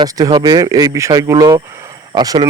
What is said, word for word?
আসতে হবে। এই বিষয়গুলো আসলে